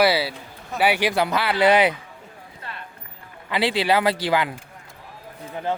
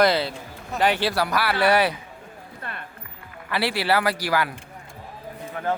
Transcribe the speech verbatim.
ได้คลิปสัมภาษณ์เลยอันนี้ติดแล้วมากี่วันติดมาแล้ว